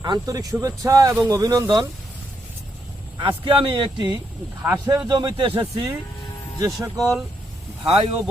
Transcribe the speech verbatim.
আন্তরিক শুভেচ্ছা এবং অভিনন্দন। আজকে আমি একটি ঘাসের জমিতে এসেছি। যে সকল ভাই ও